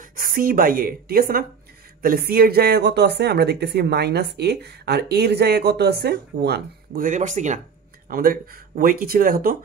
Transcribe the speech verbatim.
C by এ, ঠিক আছে না? তাহলে সি এর জায়গায় কত আছে আমরা দেখতেছি মাইনাস এ, আর এর জায়গায় কত আছে ওয়ান। বুঝাইতে পারছি কিনা? আমাদের ওয়ে কি ছিল দেখো তো,